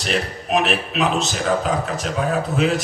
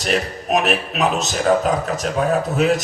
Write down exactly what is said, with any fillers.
অনেক মানুষেরা তার কাছে বায়াত হয়েছে।